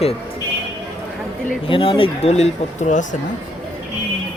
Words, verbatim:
এখানে অনেক দলিলপত্র আছে না?